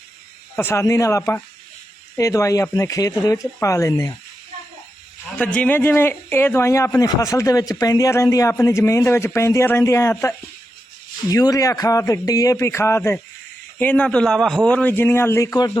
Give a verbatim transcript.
ਆਸਾਨੀ ਨਾਲ ਆਪਾਂ ਇਹ ਦਵਾਈ ਆਪਣੇ ਖੇਤ ਦੇ ਵਿੱਚ ਪਾ ਲੈਂਦੇ ਹਾਂ। ਤਾਂ ਜਿਵੇਂ ਜਿਵੇਂ ਇਹ ਦਵਾਈਆਂ ਆਪਣੀ ਫਸਲ ਦੇ ਵਿੱਚ ਪੈਂਦੀਆਂ ਰਹਿੰਦੀਆਂ, ਆਪਣੀ ਜ਼ਮੀਨ ਦੇ ਵਿੱਚ ਪੈਂਦੀਆਂ ਰਹਿੰਦੀਆਂ, ਤਾਂ ਯੂਰੀਆ ਖਾਦ, ਡੀ ਏ ਪੀ ਖਾਦ, ਇਹਨਾਂ ਤੋਂ ਇਲਾਵਾ ਹੋਰ ਵੀ ਜਿੰਨੀਆਂ ਲਿਕੁਇਡ